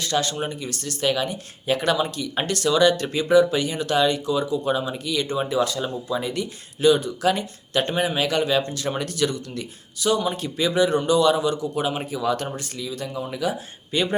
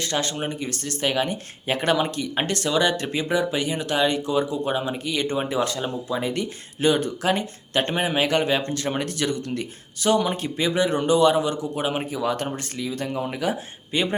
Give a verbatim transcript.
రాష్ట్రంలోనికి విస్తరిస్తాయి కానీ ఎక్కడ మనకి అంటే శివరాత్రి ఫిబ్రవరి పదిహేను తారీఖు వరకు కూడా మనకి ఎటువంటి వర్షాల ముప్పు అనేది లేదు, కానీ దట్టమైన మేఘాలు వ్యాపించడం అనేది జరుగుతుంది. సో మనకి ఫిబ్రవరి రెండో వారం వరకు కూడా మనకి వాతావరణ పరిస్థితులు ఈ విధంగా ఉండగా ఫిబ్రవరి